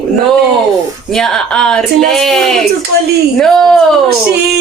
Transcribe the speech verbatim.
No! Nya aar. No!